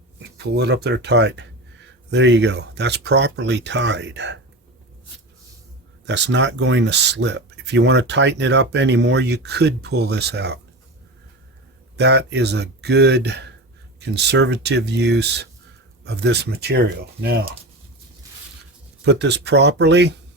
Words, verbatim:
Pull it up there tight. There you go. That's properly tied. That's not going to slip. If you want to tighten it up anymore, you could pull this out. That is a good conservative use of this material. Now, put this properly.